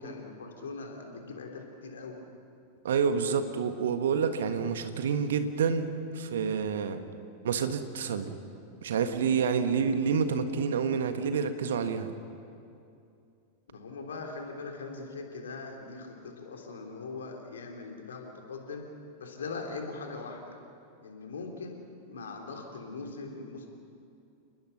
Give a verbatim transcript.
كان برشلونة بتجيب اهداف كتير قوي. ايوه بالظبط، و- وبقول لك يعني هم شاطرين جدا في مصيدة التسلل. مش عارف ليه، يعني ليه ليه متمكنين قوي منها كده، ليه بيركزوا عليها. هما بقى خلي بالك هانز فليك ده دي خطته اصلا ان هو يعمل دفاع متقدم. بس ده بقى عيبه حاجة واحدة، ان ممكن مع ضغط الموسم الموسم